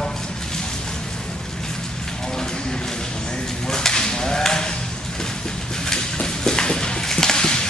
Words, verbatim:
All of you do this amazing work in class.